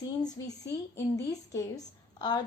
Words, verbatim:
scenes we see in these caves are